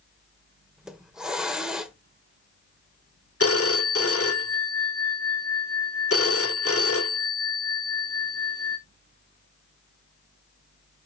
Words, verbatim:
(no speech)